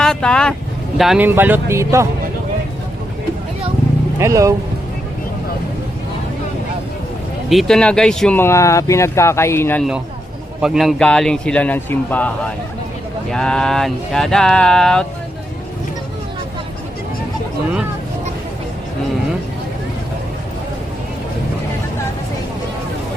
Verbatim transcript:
At ah, daming balot dito. Hello. Dito na guys yung mga pinagkakainan, no? Pag nanggaling sila ng simbahan. Yan, shout out. Hmm. Hmm.